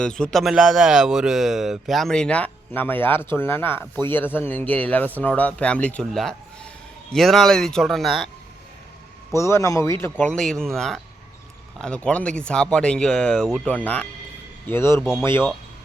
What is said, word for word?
சுத்தமில்லாத ஒரு ஃபேமிலினா நம்ம யார் சொல்லலான்னா பொய்யரசன் என்கிற இளவரசனோட ஃபேமிலி சொல்ல. எதனால் இது சொல்கிறேன்னா, பொதுவாக நம்ம வீட்டில் குழந்தை இருந்ததுன்னா அந்த குழந்தைக்கு சாப்பாடு எங்கே ஊட்டோன்னா ஏதோ ஒரு பொம்மையோ